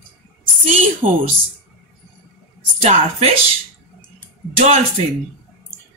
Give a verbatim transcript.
seahorse, starfish, dolphin,